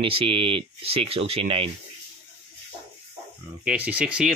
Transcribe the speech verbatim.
ni si six ug si nine. Okay, si six here